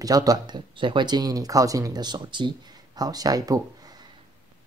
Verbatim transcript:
比较短的，所以会建议你靠近你的手机。好，下一步，